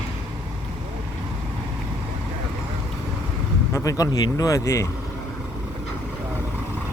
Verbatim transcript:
มันเป็นก้อนหินด้วยสิ